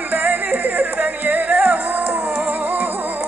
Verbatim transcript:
beni yerden yere vur.